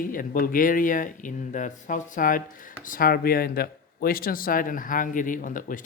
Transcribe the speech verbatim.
and Bulgaria in the south side, Serbia in the western side, and Hungary on the western